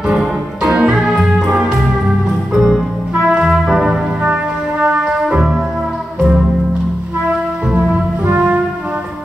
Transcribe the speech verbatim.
(no speech)